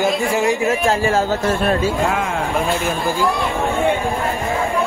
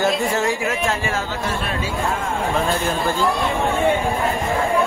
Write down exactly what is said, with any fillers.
गर्दी सगळी तिकडे चालले लालबाग दर्शनासाठी बघण्यासाठी गणपती.